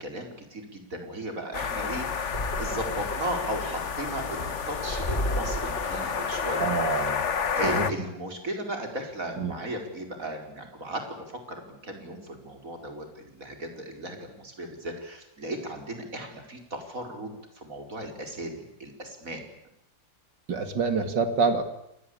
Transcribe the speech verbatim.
كلام كتير جدًا، وهي بقى إحنا إيه، ضبّطناها أو حطينا الtouch المصري فيها شوية. آه، آآ المشكلة بقى داخلة إمم، معايا في إيه بقى، إن قعدت بافكّر من كام يوم في الموضوع دوّة، اللهجات اللهجة المصرية بالذات، لقيت عندنا إحنا في تفرُّد في موضوع الأسامي، الأسماء. الأسماء نفسها بتاع الأ